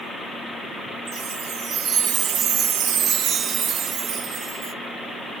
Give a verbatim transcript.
(no speech)